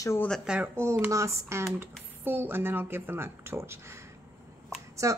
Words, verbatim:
sure that they're all nice and full, and then I'll give them a torch. So